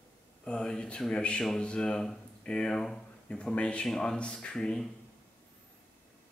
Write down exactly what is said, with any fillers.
Uh, it will show the air information on screen.